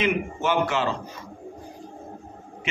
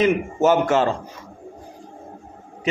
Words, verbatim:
وأبكارا.